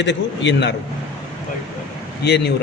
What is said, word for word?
देखो ये नर, ये न्यूरॉन।